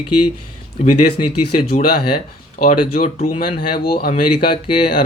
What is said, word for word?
की विदेश नीति से जुड़ा है और जो ट्रूमैन है वो अमेरिका के